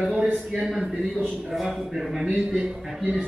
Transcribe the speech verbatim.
Los trabajadores que han mantenido su trabajo permanente aquí en